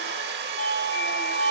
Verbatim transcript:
(no speech)